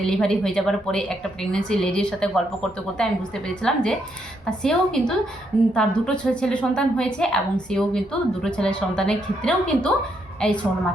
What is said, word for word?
delivery হয়ে যাবার পরে একটা প্রেগনেন্সি লেডির সাথে গল্প করতে করতে আমি বুঝতে পেরেছিলাম যে তা সেও কিন্তু তার দুটো ছেলে সন্তান হয়েছে এবং সেও কিন্তু দুটো ছেলে সন্তানের ক্ষেত্রেও কিন্তু এই ছোট